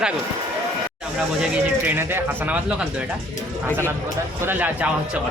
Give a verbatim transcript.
থাকো আমরা বসে গিয়েছি ট্রেনেতে হাসানাবাদ লোকাল তো এটা হাসানাবাদ কোথায় যাওয়া হচ্ছে